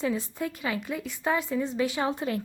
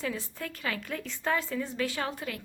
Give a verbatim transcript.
tek renkle, isterseniz beş altı renk